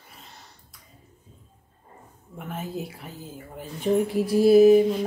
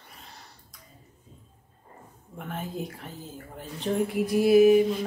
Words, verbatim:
बनाइए, खाइए और एंजॉय कीजिए।